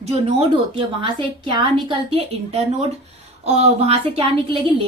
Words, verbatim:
जो नोड होती है वहां से क्या निकलती है, इंटरनोड, और वहां से क्या निकलेगी,